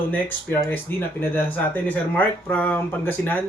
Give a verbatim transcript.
Next, P R S D na pinadala sa atin ni Sir Mark from Pangasinan.